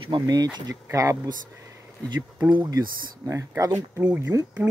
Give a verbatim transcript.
ultimamente de cabos e de plugs, né? Cada um plug, um plug